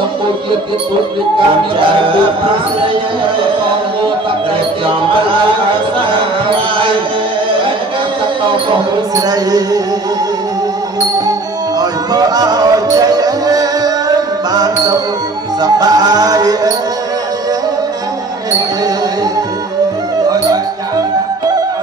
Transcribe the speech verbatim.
Puji ditunjukkan dari Tomo tak sampai Tomo Musrai Ôi mơ ôi chạy Bạn sông sắp bài